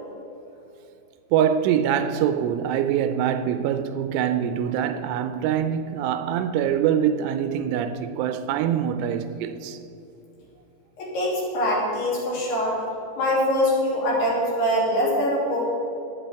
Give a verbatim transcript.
Poetry, that's so cool. I we admire people who can we do that. I'm trying. Uh, I'm terrible with anything that requires fine motor skills. It takes practice for sure. My first few attempts were less than a post.